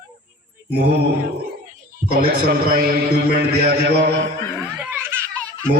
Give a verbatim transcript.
मुहु collection equipment दिया